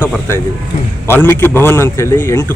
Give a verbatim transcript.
ಬರ್ತಾ ಇದ್ದೀವಿ. ವಾಲ್ಮೀಕಿ ಭವನ್ ಅಂತ ಹೇಳಿ ಎಂಟು